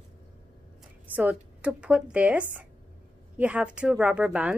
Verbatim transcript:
So to put this, you have two rubber bands.